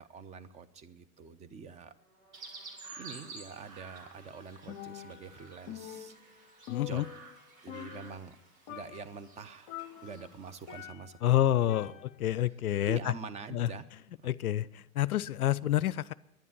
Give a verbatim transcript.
online coaching gitu. Jadi ya ini ya ada ada online coaching sebagai freelance job. Mhm. Jadi memang nggak yang mentah, nggak ada pemasukan sama sekali Oh, gitu. oke oke. Jadi Nah aman heeh, aja. oke. Nah terus, eee, sebenarnya Kakak